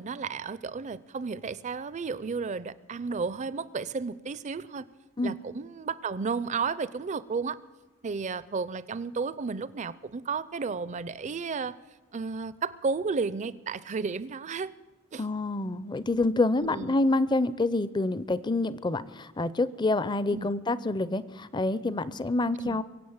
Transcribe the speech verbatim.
Nó lạ ở chỗ là không hiểu tại sao á, ví dụ như là đ ăn đồ hơi mất vệ sinh một tí xíu thôi là Ừm. cũng bắt đầu nôn ói và trúng thực luôn á. Thì, ờ, thường là trong túi của mình lúc nào cũng có cái đồ mà để, ơ, ờ, cấp cứu liền ngay tại thời điểm đó á. Ồ, vậy thì thường thường ấy, bạn Ừm. hay mang theo những cái gì từ những cái kinh nghiệm của bạn? Ờ, trước kia bạn hay đi Ừm. công tác du lịch ấy, ấy, thì bạn sẽ mang Ừm. theo